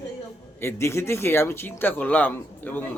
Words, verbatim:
এই দেখে দেখে আমি চিন্তা করলাম এবং